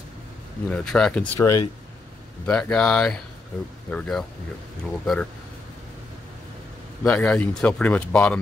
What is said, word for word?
you know, tracking straight. That guy, oh, there we go, get a little better. That guy, you can tell pretty much bottom